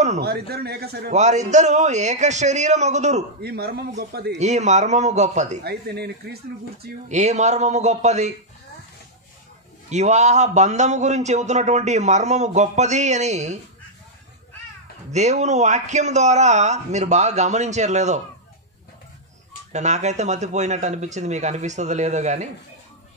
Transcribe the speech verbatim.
వారిద్దరు ఏక శరీరం అగుదురు. ఈ మర్మము గొప్పది. ఈ మర్మము గొప్పది. అయితే నేను క్రీస్తును గూర్చి ఏ మర్మము గొప్పది? వివాహ బంధము గురించి చెబుతున్నటువంటి మర్మము గొప్పది అని దేవుని వాక్యం ద్వారా మీరు బాగా గమనించారు లేదో? నాకైతే మతిపోయినట్టు అనిపించింది, మీకు అనిపిస్తుందో లేదో కానీ